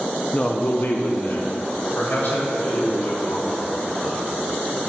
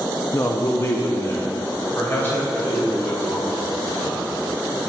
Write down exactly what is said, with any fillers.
No, we'll leave them there. Perhaps it will.